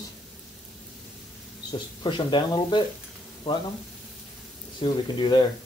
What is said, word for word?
Let's just push them down a little bit, flatten them, see what we can do there.